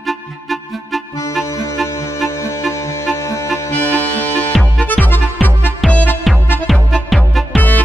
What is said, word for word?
(no speech)